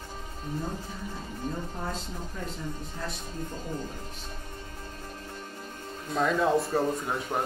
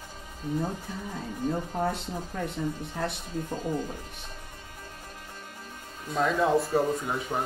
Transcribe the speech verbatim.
No time, no past, no present. It has to be for always. Meine Aufgabe vielleicht war